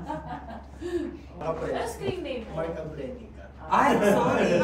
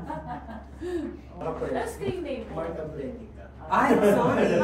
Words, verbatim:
Ano screen name mo? Mark Ablenica. Ay, sorry!